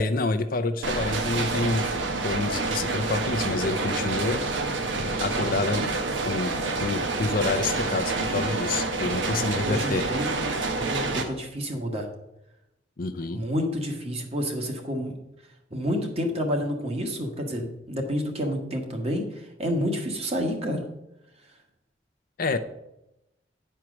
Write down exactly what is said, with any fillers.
É, não, ele parou de trabalhar quando ele foi se preocupar com isso, mas ele continuou a cobrar com, com os horários explicados por causa disso. Ele não conseguiu Hoje em reverter. tempo, hoje em tempo é difícil mudar. Uhum. Muito difícil. Pô, se você ficou mu- muito tempo trabalhando com isso, quer dizer, depende do que é muito tempo também, é muito difícil sair, cara. É,